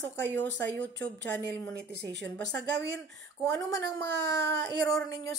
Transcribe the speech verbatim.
So kayo sa YouTube channel monetization. Basta gawin kung ano man ang mga error ninyo